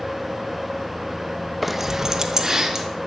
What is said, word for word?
(no speech)